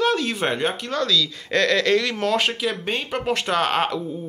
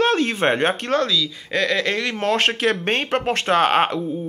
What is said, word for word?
ali, velho, é aquilo ali. É, é, ele mostra que é bem pra mostrar a, o,